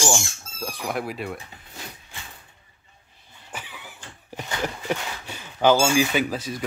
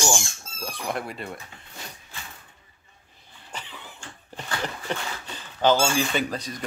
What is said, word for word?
Go on, that's why we do it. How long do you think this is going to